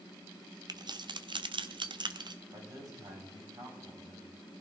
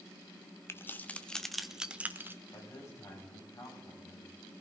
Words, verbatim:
By this time he found something.